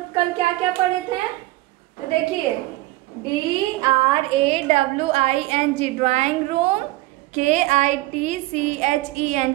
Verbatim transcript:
कल क्या क्या पढ़े थे? तो देखिए D R A W I N G drawing room, के I T C H E N